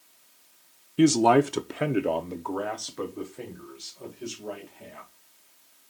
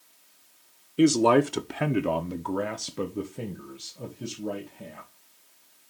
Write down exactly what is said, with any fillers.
His life depended on the grasp of the fingers of his right hand.